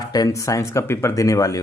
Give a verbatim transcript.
tenth science का paper देने वाले हो